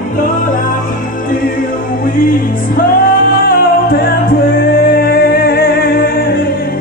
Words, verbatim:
All I can do is